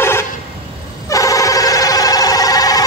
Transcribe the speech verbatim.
(no speech)